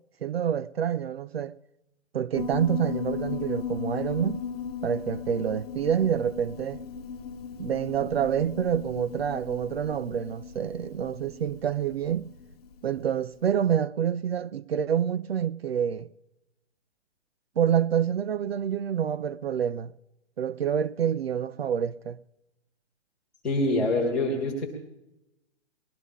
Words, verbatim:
Siendo extraño, no sé, porque tantos años Robert Downey junior como Iron Man, para que ok, lo despidan y de repente venga otra vez, pero con otra, con otro nombre, no sé, no sé si encaje bien. Entonces, pero me da curiosidad y creo mucho en que por la actuación de Robert Downey junior no va a haber problema, pero quiero ver que el guión lo favorezca. Sí, a ver, yo, yo estoy